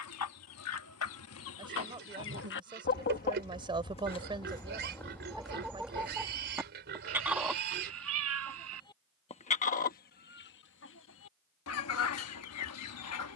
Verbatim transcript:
I shall not be under the necessity of throwing myself upon the friends of the earth. I think my case.